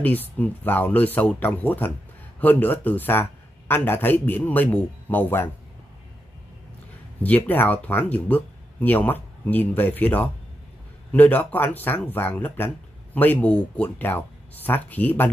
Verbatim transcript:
đi vào nơi sâu trong hố thần. Hơn nữa từ xa, anh đã thấy biển mây mù màu vàng. Diệp Đế Hào thoáng dừng bước, nheo mắt nhìn về phía đó. Nơi đó có ánh sáng vàng lấp lánh, mây mù cuộn trào, sát khí ban